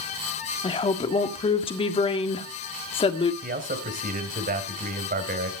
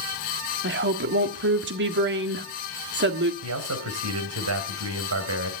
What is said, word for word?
I hope it won't prove to be vain, said Luke. He also proceeded to that degree of barbaric